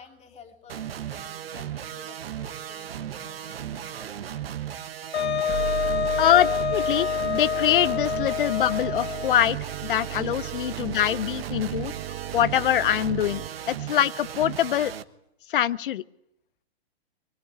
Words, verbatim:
and they help us. Uh, definitely, they create this little bubble of quiet that allows me to dive deep into whatever I'm doing. It's like a portable sanctuary.